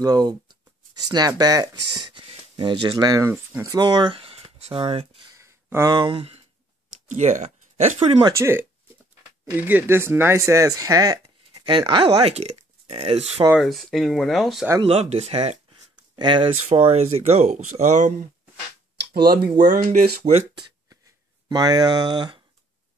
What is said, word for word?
little snapbacks, and it just landed on the floor. Sorry. Um, yeah, that's pretty much it. You get this nice ass hat, and I like it. As far as anyone else, I love this hat. As far as it goes, um, will I be wearing this with my uh